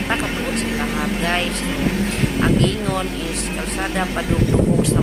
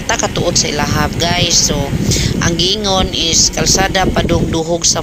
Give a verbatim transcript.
ta katuod sa ilahab guys. So ang giingon is kalsada padung duhog sa